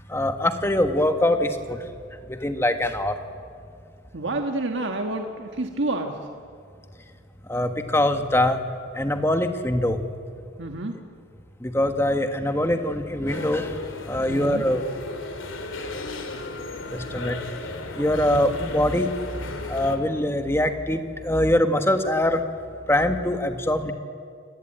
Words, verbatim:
Uh, after your workout is good, within like an hour, Why within an hour? I want at least two hours. uh, because the anabolic window, Mm-hmm. because the anabolic win- window, uh, your uh, just a minute, your uh, body uh, will uh, react it. Uh, your muscles are primed to absorb